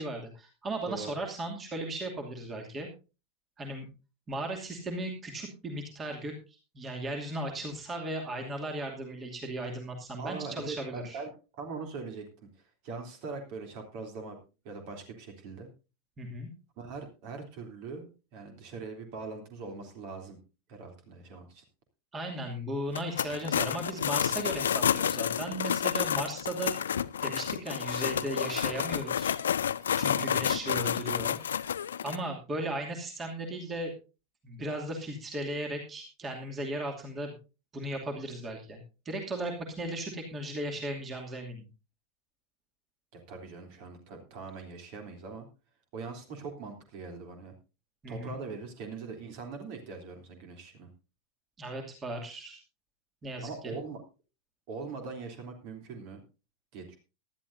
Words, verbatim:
vardı. Ama bana Doğru. sorarsan şöyle bir şey yapabiliriz belki. Hani mağara sistemi küçük bir miktar gök yani yeryüzüne açılsa ve aynalar yardımıyla içeriği aydınlatsam bence Aa, evet, ben, çalışabilir. ben tam onu söyleyecektim. Yansıtarak böyle çaprazlama ya da başka bir şekilde. Hı hı. Ama her her türlü yani dışarıya bir bağlantımız olması lazım yer altında yaşamak için. Aynen buna ihtiyacımız var ama biz Mars'a göre hesaplıyoruz zaten. Mesela Mars'ta da demiştik yani yüzeyde yaşayamıyoruz. Çünkü güneş ışığı öldürüyor. Ama böyle ayna sistemleriyle biraz da filtreleyerek kendimize yer altında bunu yapabiliriz belki. Direkt olarak makineyle şu teknolojiyle yaşayamayacağımıza eminim. Ya tabii canım şu anda tabii tamamen yaşayamayız ama o yansıtma çok mantıklı geldi bana ya. Hı hı. Toprağa da veririz kendimize de insanların da ihtiyacı var mesela güneş ışığına. Evet var. Ne yazık Ama ki. olma, olmadan yaşamak mümkün mü diye düşün.